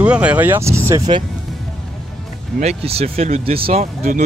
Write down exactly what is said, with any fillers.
Et regarde ce qui s'est fait. Le mec il s'est fait le dessin de nos